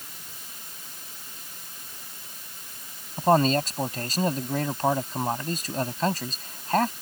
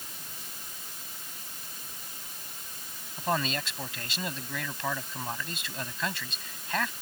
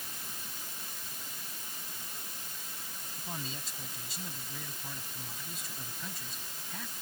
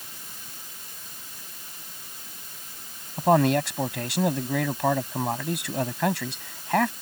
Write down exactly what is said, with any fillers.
Upon the exportation of the greater part of commodities to other countries, half